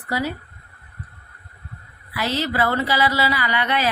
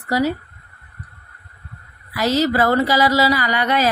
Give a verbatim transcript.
అయి బ్రౌన్ కలర్లోనే అలాగా